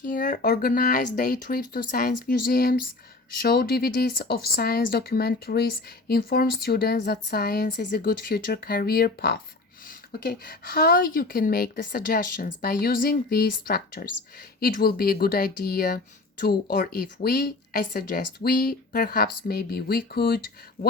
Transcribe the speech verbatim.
Here, organize day trips to science museums, show D V Ds of science documentaries, inform students that science is a good future career path. Okay, how you can make the suggestions by using these structures. It will be a good idea to, or if we, I suggest we, perhaps maybe we could.